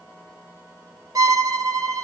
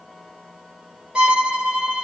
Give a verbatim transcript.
(no speech)